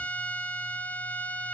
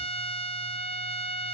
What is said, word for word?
(no speech)